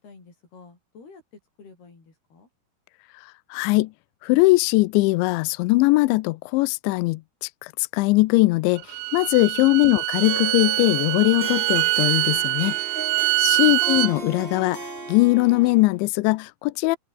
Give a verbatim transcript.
たいんですが、どうやって作ればいいんですか？はい。古い シーディー はそのままだとコースターにち使いにくいので、まず表面を軽く拭いて汚れを取っておくといいですよね。シーディー の裏側、銀色の面なんですが、こちら